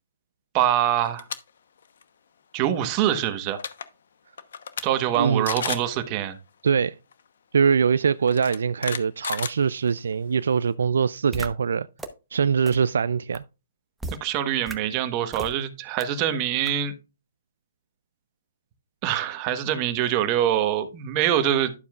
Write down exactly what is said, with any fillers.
八九五四是不是？朝九晚五，嗯、然后工作四天。对，就是有一些国家已经开始尝试实行一周只工作四天，或者甚至是三天。那个效率也没降多少，这还是证明，还是证明九九六没有这个